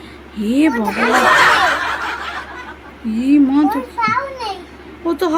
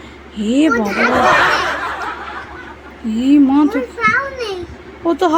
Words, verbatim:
হে বাবা, এই মা তো ও তো